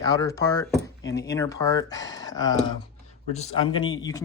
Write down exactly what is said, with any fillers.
outer part and the inner part. Uh, we're just, I'm gonna, you can